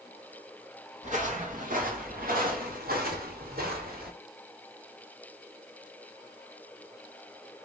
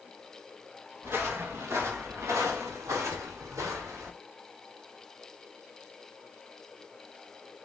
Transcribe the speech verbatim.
(no speech)